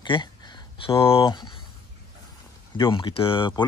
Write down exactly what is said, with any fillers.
Okay, so jom kita polish.